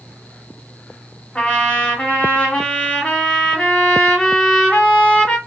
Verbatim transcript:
(no speech)